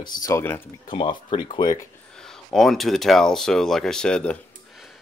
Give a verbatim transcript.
It's all going to have to be, come off pretty quick onto the towel. So like I said, the